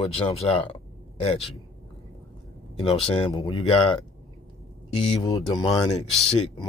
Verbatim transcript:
what jumps out at you. You know what I'm saying? But when you got evil, demonic, sick